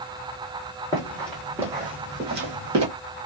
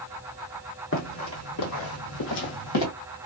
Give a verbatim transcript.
(no speech)